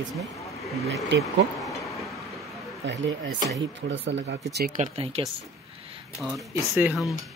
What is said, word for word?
इसमें black tape को पहले ऐसा ही थोड़ा सा लगा के चेक करते हैं क्या, और इससे हम